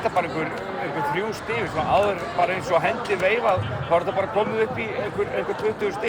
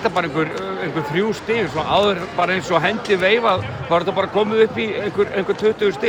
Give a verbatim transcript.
Þetta er bara einhver, einhver þrjú stig, svo áður bara eins og hendi veifað, þá er þetta bara komið upp í einhver, einhver tuttugu stig.